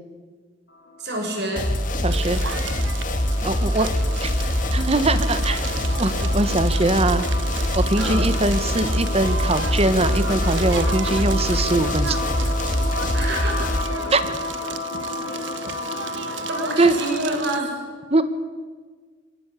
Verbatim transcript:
小学。小学。我我我我小学啊，我平均一分是一分考卷啊，一分考卷我平均用四十五分钟。这么开心吗？